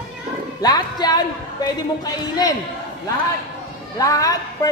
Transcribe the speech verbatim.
Lahat yan, pwede mong kainin. Lahat. Lahat.